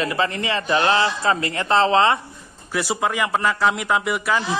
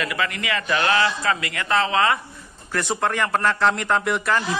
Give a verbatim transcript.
Dan depan ini adalah kambing Etawa grade super yang pernah kami tampilkan di